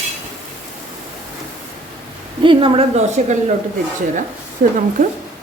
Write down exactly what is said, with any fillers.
ഇനി നമ്മുടെ ദോശക്കല്ലിലോട്ട് തിരിച്ചു വരാം. ഇത് നമുക്ക്